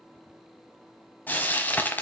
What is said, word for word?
(no speech)